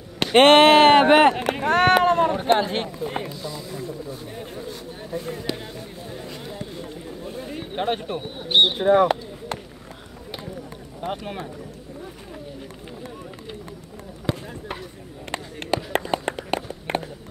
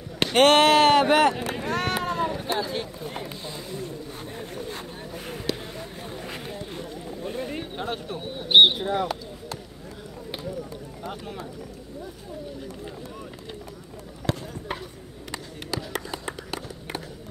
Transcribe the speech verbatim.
Eh, be. Chado chutu. Chado. Last moment.